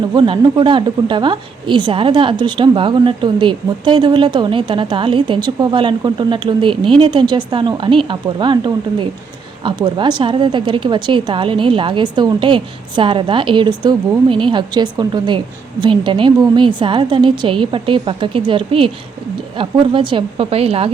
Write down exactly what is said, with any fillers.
నువ్వు నన్ను కూడా అడ్డుకుంటావా? ఈ శారద అదృష్టం బాగున్నట్టు ఉంది. ముత్తైదువులతోనే తన తాళి తెంచుకోవాలనుకుంటున్నట్లుంది. నేనే తెంచేస్తాను అని అపూర్వ అంటూ ఉంటుంది. అపూర్వ శారద దగ్గరికి వచ్చి తాళిని లాగేస్తూ ఉంటే శారద ఏడుస్తూ భూమిని హక్ చేసుకుంటుంది. వెంటనే భూమి శారదని చెయ్యి పట్టి పక్కకి జరిపి అపూర్వ చెంపపై లాగి